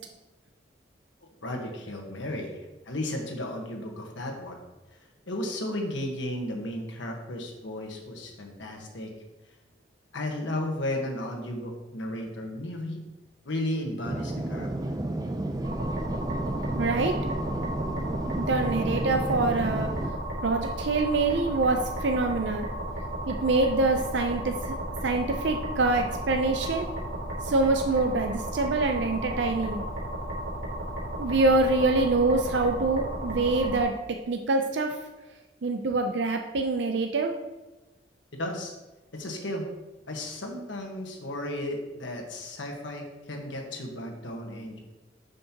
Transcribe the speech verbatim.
Project Hail Mary. I listened to the audiobook of that one. It was so engaging, the main character's voice was fantastic. I love when an audiobook narrator really, really embodies the character. Right? The narrator for uh, Project Hail Mary was phenomenal. It made the scientis- scientific uh, explanation so much more digestible and entertaining. Weir really knows how to weave the technical stuff into a grappling narrative. It does. It's a skill. I sometimes worry that sci fi can get too bogged down in